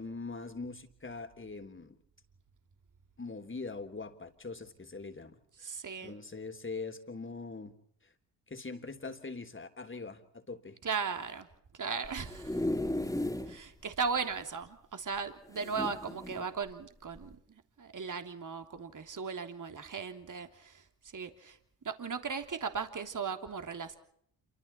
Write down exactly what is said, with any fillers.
más música em, movida o guapachosas que se le llama. Sí, Entonces es como que siempre estás feliz a- arriba, a tope. claro, claro. Que está bueno eso. O sea, de nuevo como que va con, con el ánimo, como que sube el ánimo de la gente. Sí. ¿No, no crees que capaz que eso va como relacionado